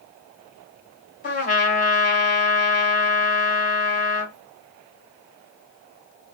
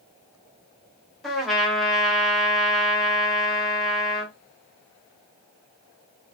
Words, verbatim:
(no speech)